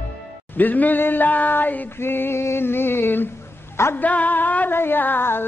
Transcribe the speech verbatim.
bismillah ikfini adana ya